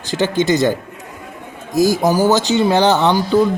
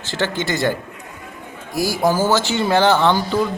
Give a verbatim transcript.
সেটা কেটে যায়। এই অম্বুবাচীর মেলা আন্তর